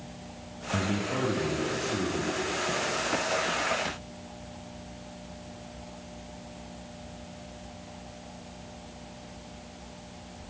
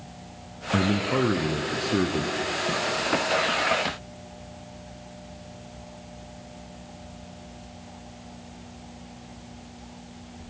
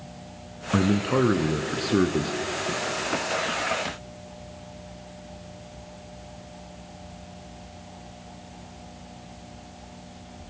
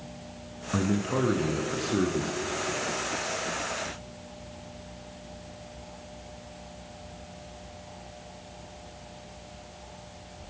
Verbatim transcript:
I'm entirely like a servant.